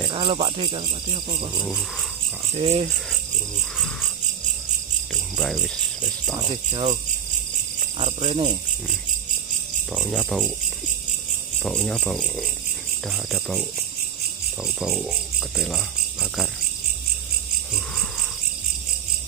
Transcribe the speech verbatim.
Halo Pak De, kalau Pak De apa Pak? Uh, Pak De. Uh. Domba wis wis masih jauh. Arep rene. Hmm. Baunya bau. Baunya bau. Udah ada bau. Bau-bau ketela bakar. Uh.